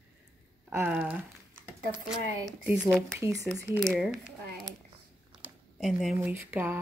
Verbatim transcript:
uh, the flags. These little pieces here. Flags. And then we've got